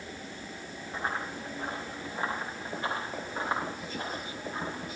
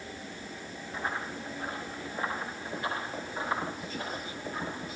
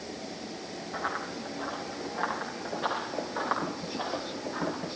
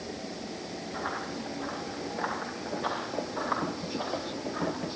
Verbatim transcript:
(no speech)